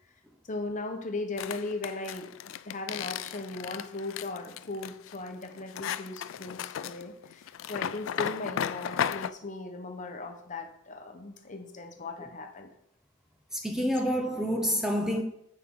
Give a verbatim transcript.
So now today generally when I have an option, you want fruit or food, so I definitely choose fruits today. So I think still my mom makes me remember of that um, instance what had happened. Speaking about fruits, something